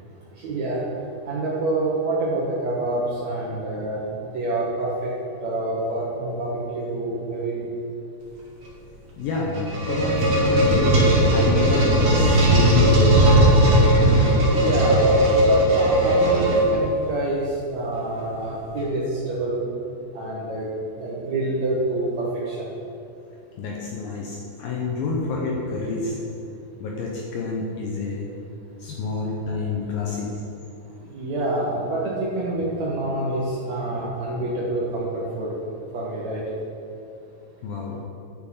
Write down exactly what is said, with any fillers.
Yeah, and about, what about the kebabs? And uh, they are perfect uh, for a barbecue everything. Yeah, kebabs are great. I love chicken kebabs. Yeah, but uh, for me, chicken tikka is uh, irresistible and uh, uh, grilled to perfection. That's nice. And don't forget curries. Butter chicken is a small time classic. Yeah, butter chicken with the naan is uh, unbeatable comfort food for me, right? Wow.